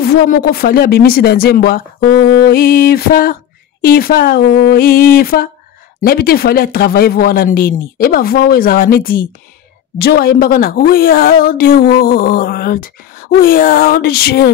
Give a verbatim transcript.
voix moko fali abimisi dans nzembo oh ifa ifa oh ifa n'habite fali travailler voir na ndeni e ba voix ezala neti Joe ayembaka na we are the world we are the children